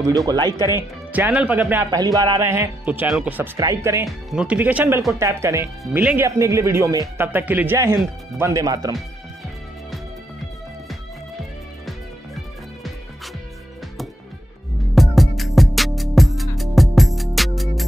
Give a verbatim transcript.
Video को like करें, channel पर अगर आप पहली बार आ रहे हैं तो चैनल को सब्सक्राइब करें, नोटिफिकेशन बेल को टैप करें। मिलेंगे अपने अगले वीडियो में, तब तक के लिए जय हिंद, वंदे मातरम।